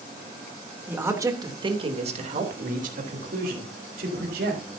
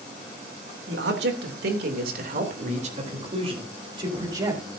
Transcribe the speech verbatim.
The object of thinking is to help reach a conclusion, to project